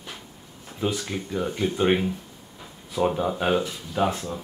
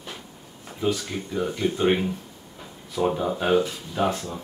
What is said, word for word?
those uh, glittering sawdust uh, dust. Uh,